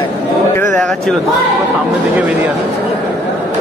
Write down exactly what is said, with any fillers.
দেখাচ্ছিল সামনের দিকে বেরিয়ে আসছে।